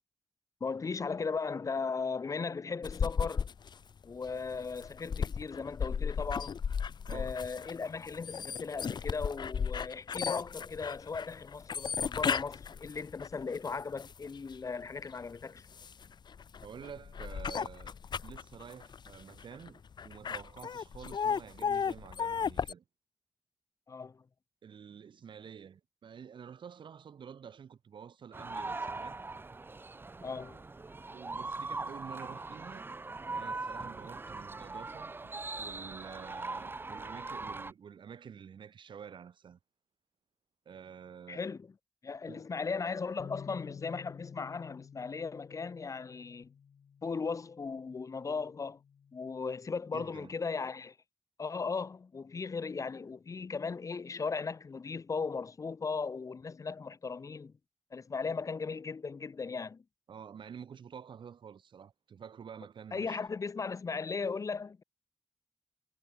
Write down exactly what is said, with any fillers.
ما قلتليش على كده بقى انت، بما انك بتحب السفر وسافرت كتير زي ما انت قلت لي طبعا. آه، ايه الاماكن اللي انت سافرت لها قبل كده؟ واحكي لي اكتر كده، سواء داخل مصر مثلا بره مصر، ايه اللي انت مثلا لقيته عجبك، ايه ال- الحاجات اللي ما عجبتكش؟ اقول لك آه، لسه رايح آه، مكان وما توقعتش خالص ان هو يعجبني زي ما عجبني كده. اه. الاسماعيليه، مع إن انا رحتها الصراحه صد رد عشان كنت بوصل اهلي بس هناك. اه. بس دي كانت اول مره اروح فيها. انا الصراحه انبهرت من النظافه وال والاماكن وال- والاماكن اللي هناك، الشوارع نفسها. آه، حلو. يعني الاسماعيليه انا عايز اقول لك اصلا مش زي ما احنا بنسمع عنها، الاسماعيليه مكان يعني فوق الوصف ونظافه. وسيبك برضو من جدا. كده يعني. اه اه وفي غير يعني، وفي كمان ايه، الشوارع هناك نظيفه ومرصوفه والناس هناك محترمين. الاسماعيليه مكان جميل جدا جدا يعني. اه، مع اني ما كنتش متوقع كده خالص الصراحه، كنت فاكره بقى مكان اي حد وحش. بيسمع الاسماعيليه يقول لك